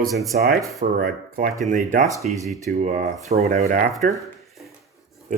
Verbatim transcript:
goes inside for uh, collecting the dust, easy to uh, throw it out after.